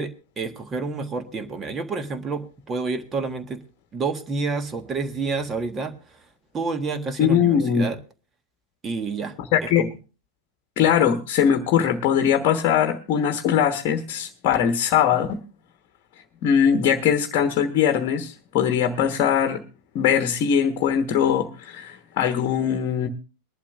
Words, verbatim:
escoger un mejor tiempo. Mira, yo por ejemplo puedo ir solamente dos días o tres días ahorita, todo el día casi en la Mm, universidad y ya. o sea Es como, que, claro, se me ocurre, podría pasar unas clases para el sábado. Mm, ya que descanso el viernes, podría pasar, ver si encuentro algún